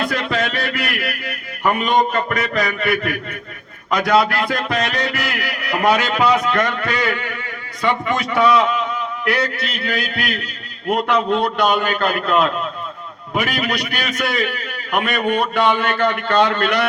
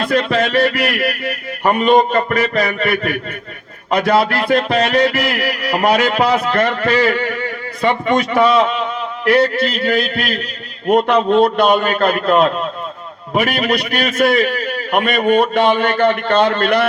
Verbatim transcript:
से पहले भी हम लोग कपड़े पहनते थे, आजादी से पहले भी हमारे पास घर थे, सब कुछ था। एक चीज नहीं थी, वो था वोट डालने का अधिकार। बड़ी मुश्किल से हमें वोट डालने का अधिकार मिला।